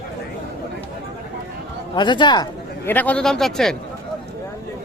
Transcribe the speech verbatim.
আচ্ছা আচ্ছা, এটা কত দাম চাচ্ছেন?